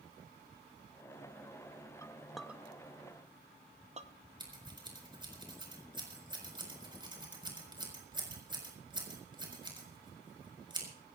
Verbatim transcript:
(no speech)